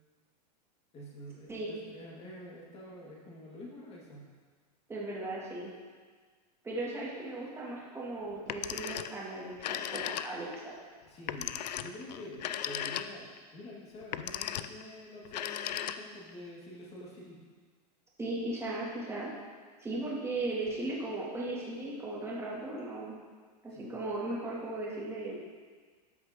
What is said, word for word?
Es, es, Sí, es- está- es como lo mismo era eso. en verdad sí. Pero sabes que me gusta más como decirle a la Alexa como Alexa. Sí, yo creo que podría. Mira, quizá es buena opción la opción de HomePod de decirle solo Siri. Sí, quizás, quizás. Sí, porque decirle como, oye Siri, como todo el rato, no. Así Sí, como es mejor como decirle